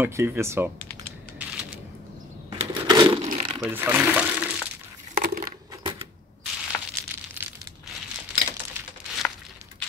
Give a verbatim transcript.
Ok, pessoal. Coisa está limpar.